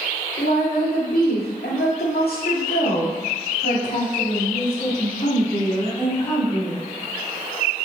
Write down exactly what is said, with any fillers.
Lie on the beef and let the mustard go, for Catherine is getting hungrier and hungrier.